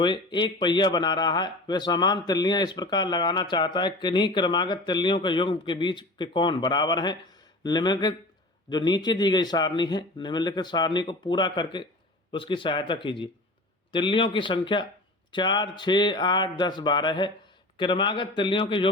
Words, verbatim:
कोई एक पहिया बना रहा है, वह समान तिल्लियां इस प्रकार लगाना चाहता है, किन्हीं क्रमागत तिल्लियों के युग्म के बीच के कोण बराबर हैं। निम्नलिखित जो नीचे दी गई सारणी है, निम्नलिखित सारणी को पूरा करके उसकी सहायता कीजिए। तिल्लियों की संख्या चार, छः, आठ, दस, बारह है। क्रमागत तिल्लियों के